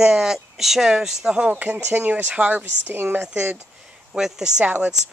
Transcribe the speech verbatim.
that shows the whole continuous harvesting method with the salad.